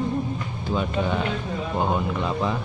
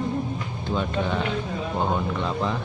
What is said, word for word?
Itu ada pohon kelapa.